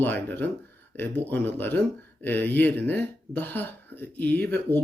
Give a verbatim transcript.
olayların, bu anıların yerine daha iyi ve olumlu